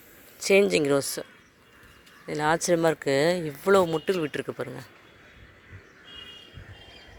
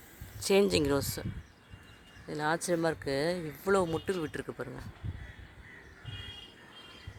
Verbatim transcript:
Changing rose. இதில் ஆச்சரியமாக இருக்குது, இவ்வளோ முட்டுகள் விட்டுருக்கு பாருங்கள்.